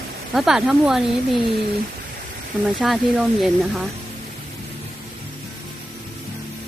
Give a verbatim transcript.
วัดป่าถ้ำวัวนี้มีธรรมชาติที่ร่มเย็นนะคะ